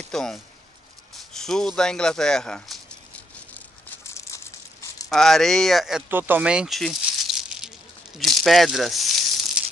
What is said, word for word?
sul da Inglaterra. A areia é totalmente de pedras.